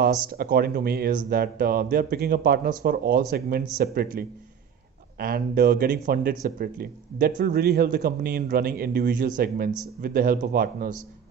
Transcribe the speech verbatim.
asked, according to me, is that uh, they are picking up partners for all segments separately and uh, getting funded separately. That will really help the company in running individual segments with the help of partners.